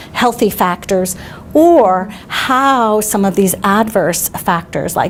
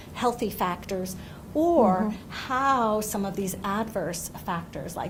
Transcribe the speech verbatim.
healthy factors, or how some of these adverse factors like